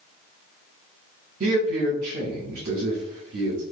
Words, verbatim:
He appeared changed, as if he had